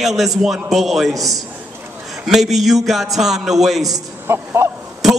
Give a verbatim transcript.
Is one, boys. Maybe you got time to waste.